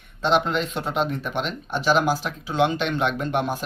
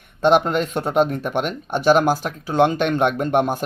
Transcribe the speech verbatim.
তারা আপনারা এই ছোটোটা নিতে পারেন। আর যারা মাছটাকে একটু লং টাইম রাখবেন বা মাছের